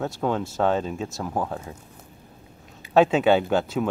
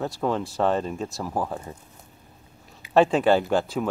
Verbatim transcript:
Let's go inside and get some water. I think I've got too much